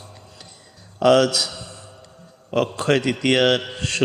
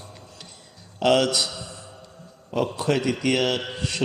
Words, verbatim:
আজ অক্ষয় তৃতীয়ার